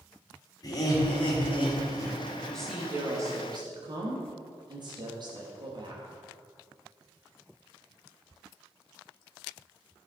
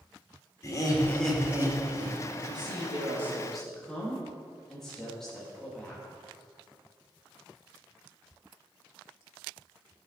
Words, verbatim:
See, there are steps that come and steps that go back.